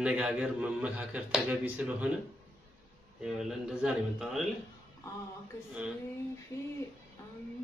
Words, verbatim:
ነጋገር መመካከር ተገቢ ስለሆነ ይወለ እንደዛ ነው የመጣው አይደል? አዎ ከሲ ፊ